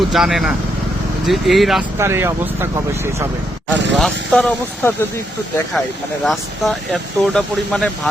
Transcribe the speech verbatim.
জানে না যে এই রাস্তার এই অবস্থা কবে শেষ হবে। আর রাস্তার অবস্থা যদি একটু দেখাই, মানে রাস্তা এতটা পরিমাণে